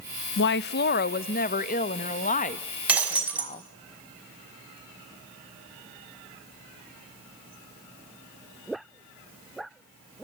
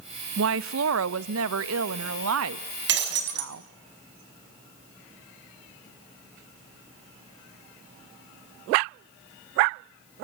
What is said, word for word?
Why, Flora was never ill in her life, said Ralph.